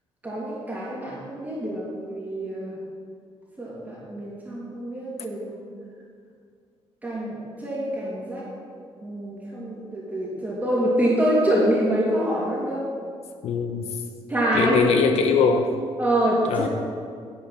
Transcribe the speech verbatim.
Có những cái bạn không biết được vì ờ, sợ bạn miền trong không biết được. Cảnh chênh cảnh rách. Ừ, không, từ từ chờ tôi một tí, tôi chuẩn bị mấy câu hỏi luôn cơ. Ừ. Kỹ, Trái. nghĩ nghĩ cho kỹ vô. Ờ ch- Rồi.